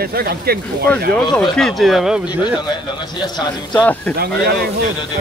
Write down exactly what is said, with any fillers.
所以咁經過。嗰陣時嗰個 K 字係咪唔知？兩個兩個車一揸住。揸。兩個一。